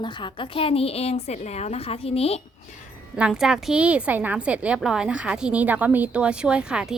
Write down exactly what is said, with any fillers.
นะคะก็แค่นี้เองเสร็จแล้วนะคะทีนี้หลังจากที่ใส่น้ำเสร็จเรียบร้อยนะคะทีนี้เราก็มีตัวช่วยค่ะที่